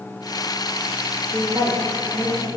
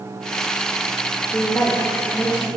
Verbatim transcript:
Thank you.